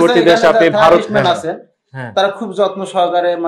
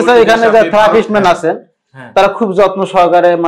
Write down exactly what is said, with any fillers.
এখানে যারা therapist man আছেন তারা খুব যত্ন সহকারে